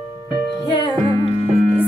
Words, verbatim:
Yeah.